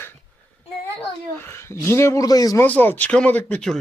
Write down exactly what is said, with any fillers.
Neler oluyor? Yine buradayız Masal. Çıkamadık bir türlü.